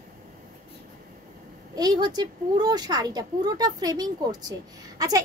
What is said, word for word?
এই হচ্ছে পুরো শাড়িটা, পুরোটা ফ্রেমিং করছে। আচ্ছা